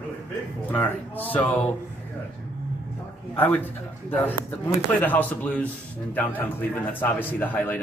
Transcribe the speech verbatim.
All right, so I would, the, the, when we play the House of Blues in downtown Cleveland, that's obviously the highlight